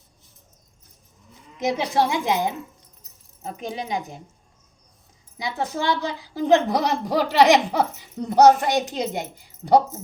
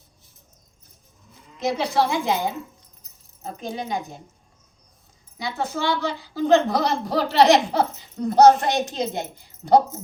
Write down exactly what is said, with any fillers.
के के संगे जाए, अकेले ना जाए, ना तो सब उनकर वोट रहे बस अथी हो जाए।